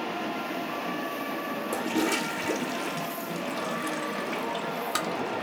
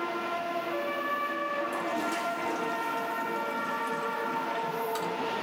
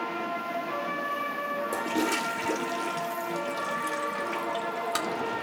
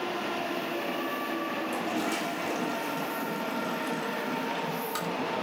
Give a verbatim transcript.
(no speech)